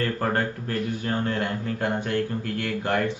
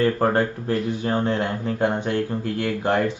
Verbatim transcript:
product pages जो है उन्हें रैंक नहीं करना चाहिए, क्योंकि ये गाइड्स